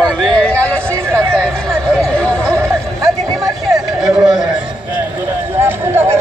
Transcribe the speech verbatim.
Καλώς ήρθατε.